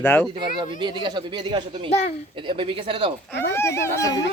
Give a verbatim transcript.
দাও দিতে পারবে বিবি এদিকে আসো বিবি এদিকে আসো তুমি বেবিকে ছেড়ে দাও